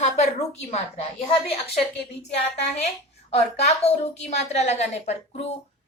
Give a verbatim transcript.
यहाँ पर रु की मात्रा, यह भी अक्षर के नीचे आता है और का को रु की मात्रा लगाने पर क्रू,